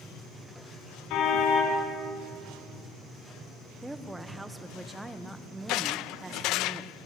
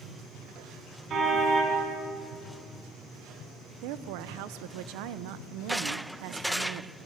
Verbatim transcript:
Therefore, a house with which I am not familiar has been